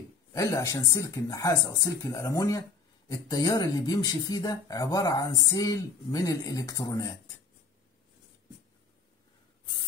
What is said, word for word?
إلا عشان سلك النحاس أو سلك الألمونيا التيار اللي بيمشي فيه ده عبارة عن سيل من الإلكترونات.